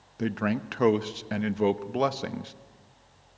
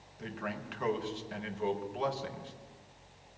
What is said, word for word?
They drank toasts and invoked blessings.